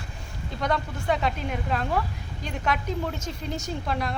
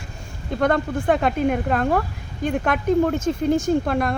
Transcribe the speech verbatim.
இப்போ தான் புதுசாக கட்டின்னு இருக்கிறாங்க. இது கட்டி முடித்து ஃபினிஷிங் பண்ணாங்க